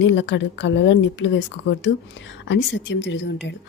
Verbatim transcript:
ఇలా కళ్ళలో నిప్పులు వేసుకోకూడదు అని సత్యం తిడుతూ ఉంటాడు.